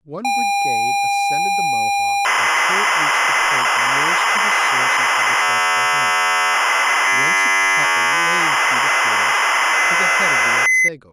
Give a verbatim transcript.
One brigade ascended the Mohawk until it reached the point nearest to the sources of the Susquehanna, whence it cut a lane through the forest to the head of the Otsego.